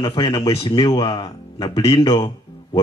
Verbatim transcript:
Nafanya na Mheshimiwa na Blindo